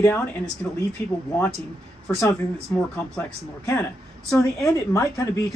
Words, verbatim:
down, and it's going to leave people wanting for something that's more complex in Lorcana. So in the end, it might kind of be